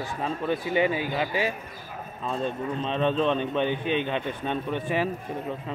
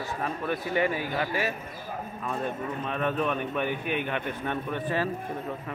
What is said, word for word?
স্নান করেছিলেন এই ঘাটে। আমাদের গুরু মহারাজও অনেকবার এসে এই ঘাটে স্নান করেছেন।